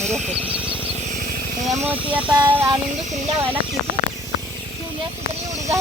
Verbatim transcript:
त्याच्यामुळे ती आता आणून दुसरी लावायला लागते ती ठेवली असती तरी एवढी